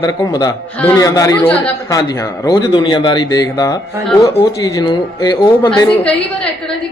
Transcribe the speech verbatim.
ਅੰਦਰ ਘੁੰਮਦਾ ਦੁਨੀਆਦਾਰੀ ਰੋਜ਼ ਹਾਂਜੀ ਹਾਂ ਰੋਜ਼ ਦੁਨੀਆਦਾਰੀ ਦੇਖਦਾ ਉਹ ਉਹ ਚੀਜ਼ ਨੂੰ ਉਹ ਬੰਦੇ ਨੂੰ ਕਈ ਵਾਰ ਐਕੜਾਂ ਦੀ